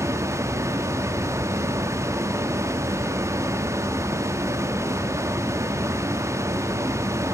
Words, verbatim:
(no speech)